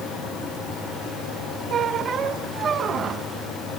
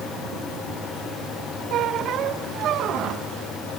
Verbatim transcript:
(no speech)